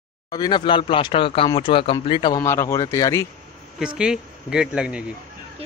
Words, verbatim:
अभी ना फिलहाल प्लास्टर का काम हो चुका है कंप्लीट। अब हमारा हो रही तैयारी किसकी, गेट लगने की।